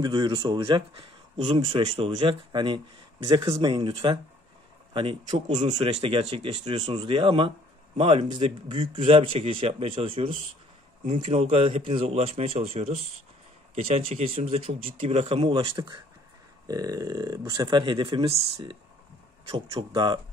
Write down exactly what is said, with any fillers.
bir duyurusu olacak. Uzun bir süreçte olacak. Hani bize kızmayın lütfen. Hani çok uzun süreçte gerçekleştiriyorsunuz diye ama malum biz de büyük güzel bir çekiliş yapmaya çalışıyoruz. Mümkün olduğu kadar hepinize ulaşmaya çalışıyoruz. Geçen çekilişimizde çok ciddi bir rakama ulaştık. Ee, bu sefer hedefimiz çok çok daha